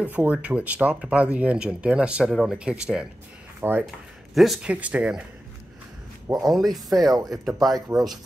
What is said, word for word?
forward to it, stopped by the engine. Then I set it on the kickstand. All right, this kickstand will only fail if the bike rolls